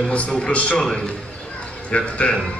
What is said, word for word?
mocno uproszczonej, jak ten.